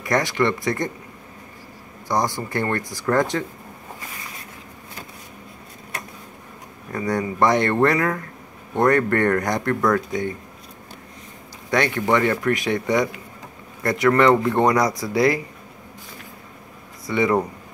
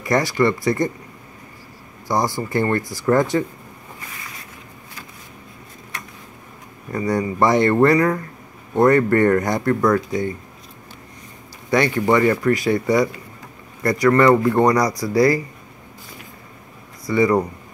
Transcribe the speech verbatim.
Cash Club ticket. It's awesome. Can't wait to scratch it. And then buy a winner or a beer. Happy birthday. Thank you, buddy. I appreciate that. Got your mail will be going out today. It's a little